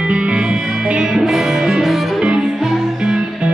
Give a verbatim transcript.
(no speech)